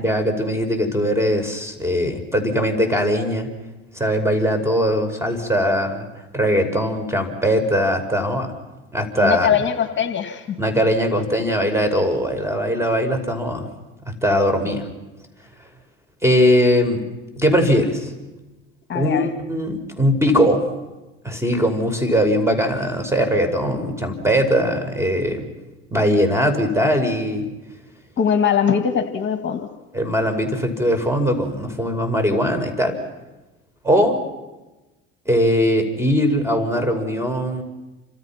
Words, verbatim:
Ya que tú me dijiste que tú eres eh, prácticamente caleña, sabes bailar todo, salsa, reggaetón, champeta, hasta, ¿no? Una caleña hasta costeña. una caleña costeña, baila de todo, baila, baila, baila hasta, ¿no? Hasta dormía. Eh, ¿qué prefieres? A ver, a ver. Un, un picó, así con música bien bacana, no sé, reggaetón, champeta, eh, vallenato y tal, y Con el malambito efectivo de fondo. el malambito efectivo de fondo con una fume más marihuana y tal. O eh, ir a una reunión